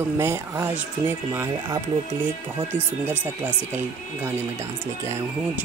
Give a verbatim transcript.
तो मैं आज विनय कुमार आप लोगों के लिए एक बहुत ही सुंदर सा क्लासिकल गाने में डांस लेके आया हूँ।